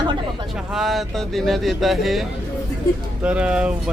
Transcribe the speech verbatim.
चहा आता देण्यात येत आहे तर